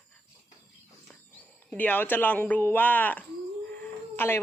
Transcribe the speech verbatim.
เดี๋ยวจะลองดูว่าอะไร